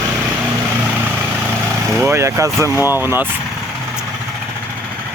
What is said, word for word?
Ой, яка зима у нас.